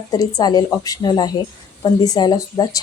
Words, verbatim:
तरी चालेल, ऑप्शनल आहे, पण दिसायला सुद्धा छान